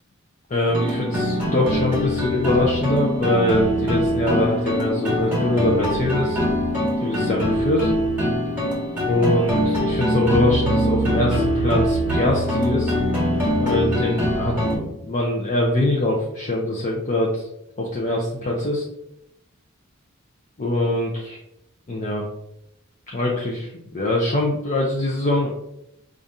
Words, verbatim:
Ähm, ich finde es doch schon ein bisschen überraschender, weil die letzten Jahre hat ja mehr so Red Bull oder Mercedes die das dann geführt. Und ich finde es auch überraschend, dass auf dem ersten Platz Piastri ist, weil den hat man eher weniger auf dem Schirm, dass er gerade auf dem ersten Platz ist. Und ja, eigentlich, ja, schon, also die Saison